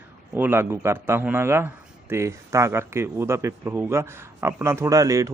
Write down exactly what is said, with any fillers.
ਉਹ ਲਾਗੂ ਕਰਤਾ ਹੋਣਾਗਾ, ਤੇ ਤਾਂ ਕਰਕੇ ਉਹਦਾ ਪੇਪਰ ਹੋਊਗਾ। ਆਪਣਾ ਥੋੜ੍ਹਾ ਲੇਟ